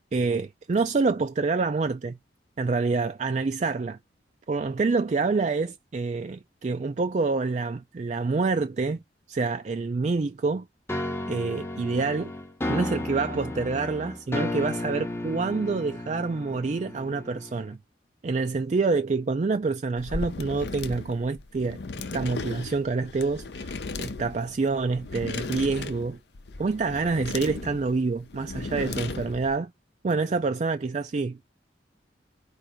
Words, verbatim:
eh, no solo postergar la muerte, en realidad, analizarla. Porque él lo que habla es eh, que un poco la, la muerte, o sea, el médico eh, ideal, no es el que va a postergarla, sino el que va a saber cuándo dejar morir a una persona. En el sentido de que cuando una persona ya no, no tenga como este, esta motivación que hablaste vos, esta pasión, este riesgo, como estas ganas de seguir estando vivo, más allá de su enfermedad, bueno, esa persona quizás sí